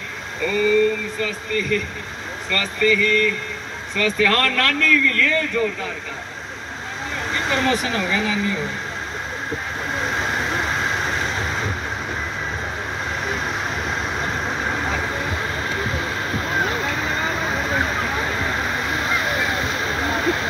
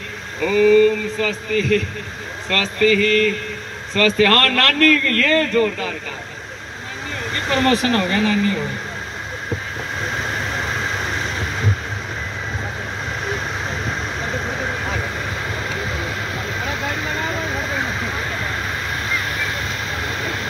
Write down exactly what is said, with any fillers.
ओम स्वस्ति स्वस्ति स्वस्ति। हाँ नानी, ये जोरदार का प्रमोशन हो गया, नानी हो गई।